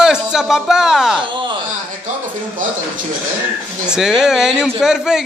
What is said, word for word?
Forza papà! Ah, ecco, fino un po', ci vede. Se vede un perfetto.